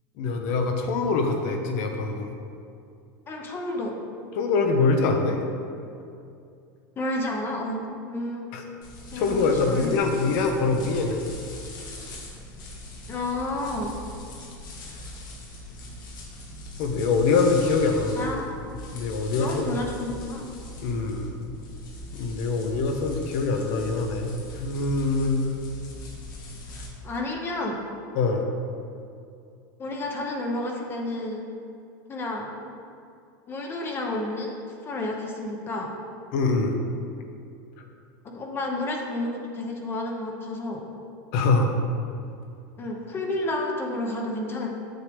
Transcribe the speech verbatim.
근데 내가 아까 청도를 갔다 했지, 내가 방금. 응, 청도. 청도랑이 멀지 않네? 멀지 않아? 어, 음, 청도에서 음. 밀양, 밀양 바로 위에네. 아, 어, 내가 어디 갔는지 기억이 안 나지? 아, 내가 어디 어, 그래? 갔었는지. 음, 내가 어디 갔었는지 기억이 안 나긴 하네. 음, 아니면 어, 우리가 자주 놀러 갔을 때는 그냥 물놀이장 없는 숙소를 예약했으니까 음, 오빠는 물에서 노는 것도 되게 좋아하는 것 같아서 응, 풀빌라 쪽으로 가도 괜찮을 것 같아.